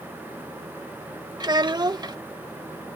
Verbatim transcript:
Mami.